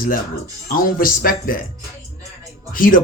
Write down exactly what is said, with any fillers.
level. I don't respect that. He the